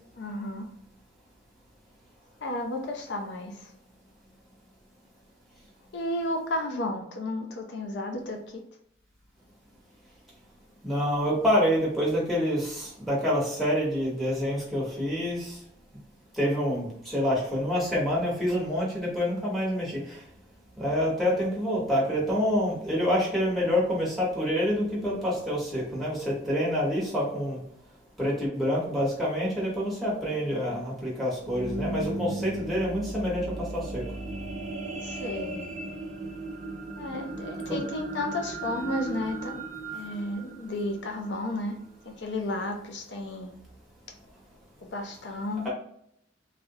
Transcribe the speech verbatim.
Aham. É, eu vou testar mais. E o carvão? Tu, não, tu tem usado o teu kit? Não, eu parei depois daqueles, daquela série de desenhos que eu fiz. Teve um, sei lá, acho que foi numa semana, eu fiz um monte e depois nunca mais mexi. É, até eu tenho que voltar, porque ele é tão, ele, eu acho que é melhor começar por ele do que pelo pastel seco, né? Você treina ali só com preto e branco, basicamente, e depois você aprende a aplicar as cores, né? Mas o conceito dele é muito semelhante ao pastel seco. Sei. É, tem, tem tantas formas, né, de carvão, né? Tem aquele lápis, tem o bastão.